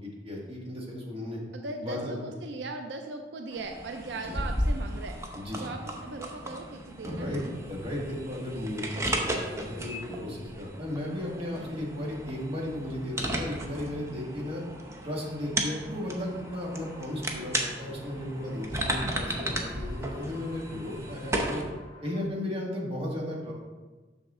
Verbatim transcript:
ईट किया, ईट in the sense उन्होंने अगर दस मतलब लोगों से लिया और दस लोगों को दिया है और ग्यारहवाँ आपसे माँग रहा है, जी, तो आप उस पे भरोसा करोगे कि देगा? Right, right. देखो अगर मेरे पास अगर कोई भरोसे से करता है, मैं भी अपने आप से एक बारी एक बारी तो मुझे दे दूँगा, एक बारी मैंने देख के ना ट्रस्ट देख लिया कि वो बंदा कितना अपना प्रॉमिस पूरा करता है, उसने मुझे पूरा धोखा नहीं दिया, ऐसे पैसे देते, तो जो मैंने होता है तो कहीं न कहीं मेरे अंदर बहुत ज़्यादा